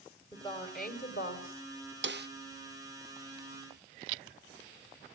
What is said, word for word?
The ball ain't a boss.